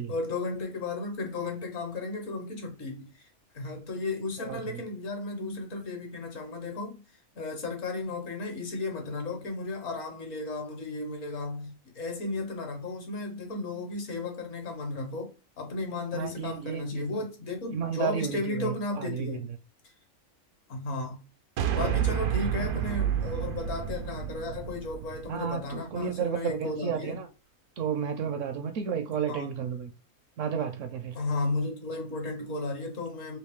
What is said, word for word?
और दो घंटे के बाद में फिर दो घंटे काम करेंगे, फिर उनकी छुट्टी। हाँ, तो ये उससे ना, हाँ लेकिन यार मैं दूसरी तरफ ये भी कहना चाहूंगा, देखो अ, सरकारी नौकरी ना इसलिए मत ना लो कि मुझे आराम मिलेगा, मुझे ये मिलेगा, ऐसी नियत ना रखो उसमें। देखो लोगों की सेवा करने का मन रखो, अपने ईमानदारी हाँ, से ये काम ये करना चाहिए, चीज वो देखो ईमानदारी जॉब होनी चाहिए स्टेबिलिटी अपने आप देती आदमी के है। अंदर। हाँ, बाकी चलो ठीक है अपने, और बताते हैं कहाँ करो यार, कोई जॉब आए तो मुझे हाँ तो बताना, कोई हाँ, अगर असल में एक कॉल वैकेंसी आ रही आती है है। ना, तो मैं तुम्हें बता दूंगा, ठीक है भाई, कॉल हाँ अटेंड कर लो भाई, बाद में बात करते हैं फिर। हाँ, मुझे थोड़ा इंपॉर्टेंट कॉल आ रही है तो मैं